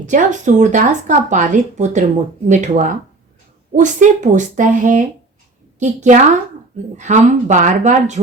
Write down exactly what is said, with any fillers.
जब सूरदास का पालित पुत्र मिठुआ उससे पूछता है कि क्या हम बार बार